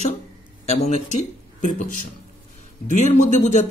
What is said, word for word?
এবং একটি প্রিপজিশন। দুইয়ের মধ্যে বোঝাতে